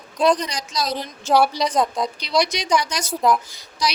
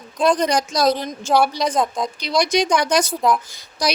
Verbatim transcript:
सगळं घरातलं आवरून जॉबला जातात किंवा जे दादासुद्धा ताई